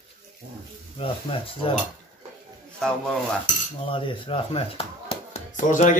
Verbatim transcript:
Rahmet size. Sağ olun. Malades, rahmet. Soracağına